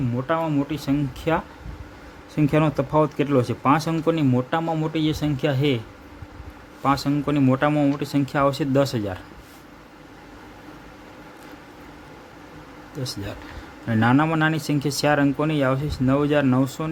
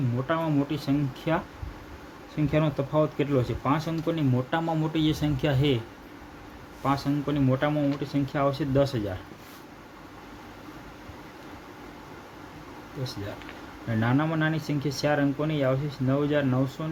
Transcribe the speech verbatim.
મોટામાં મોટી સંખ્યા સંખ્યાનો તફાવત કેટલો છે? પાંચ અંકોની મોટામાં મોટી જે સંખ્યા છે, પાંચ અંકોની મોટામાં મોટી સંખ્યા આવશે દસ હજાર દસ હજાર અને નાનામાં નાની સંખ્યા ચાર અંકોની આવશે નવ હજાર નવસો